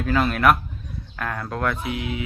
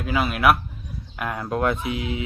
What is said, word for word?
พี่น้องเนาะอ่าเพราะว่าสิ